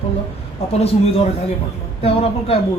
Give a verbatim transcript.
आपणच उमेदवार झाले म्हटलं त्यावर आपण काय बोलू?